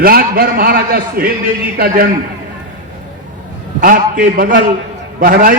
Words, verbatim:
राजभर महाराजा सुहेलदेव जी का जन्म आपके बगल बहराइच